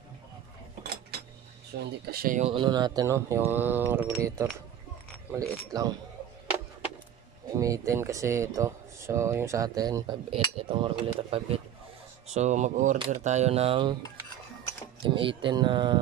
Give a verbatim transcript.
So hindi kasi yung ano natin, no, yung regulator maliit lang, five ten kasi ito. So yung sa atin five eight, itong regulator five eight. So mag-order tayo ng M eighteen na